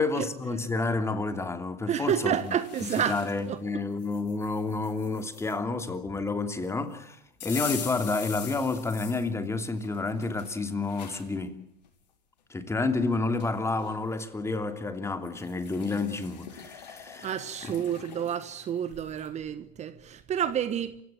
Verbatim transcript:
Poi possono considerare un napoletano, per forza lo devono considerare Esatto. eh, uno, uno- uno- uno schiavo, non lo so come lo considerano. E lei mi ha detto, guarda, è la prima volta nella mia vita che ho sentito veramente il razzismo su di me. Cioè, chiaramente tipo non le parlavano, non la escludevano perché era di Napoli, cioè nel duemilaventicinque. Assurdo, assurdo veramente. Però vedi.